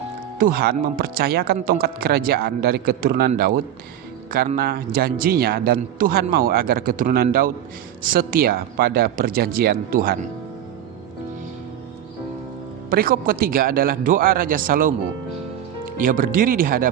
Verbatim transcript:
Tuhan mempercayakan tongkat kerajaan dari keturunan Daud karena janjinya, dan Tuhan mau agar keturunan Daud setia pada perjanjian Tuhan. Perikop ketiga adalah doa Raja Salomo. Ia berdiri di hadapan